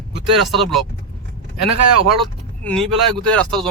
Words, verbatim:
গোটেই ৰাস্তাটো ব্লক। এনেকৈ অভাৰলোড নি পেলাই গোটেই ৰাস্তাটো